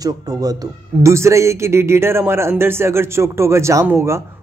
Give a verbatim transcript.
Choked होगा तो। दूसरा ये कि रेडिएटर हमारा अंदर से अगर चोक्ड होगा, जाम होगा,